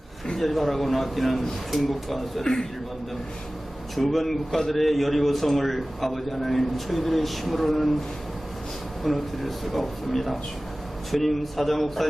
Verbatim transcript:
승계를 바라고 나아끼는 중국과 소련, 일본 등 주변 국가들의 여리고성을 아버지 하나님 저희들의 힘으로는 무너뜨릴 수가 없습니다. 주님 사자 목사